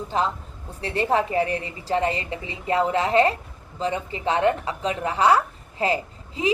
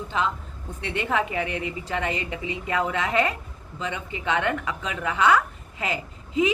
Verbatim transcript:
उठा, उसने देखा कि अरे अरे बेचारा ये डकलिंग क्या हो रहा है, बर्फ के कारण अकड़ रहा है।